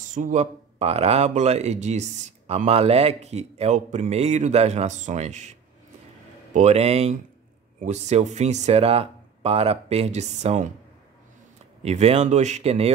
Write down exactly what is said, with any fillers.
sua parábola e disse: Amaleque é o primeiro das nações, porém o seu fim será para a perdição. E vendo os queneus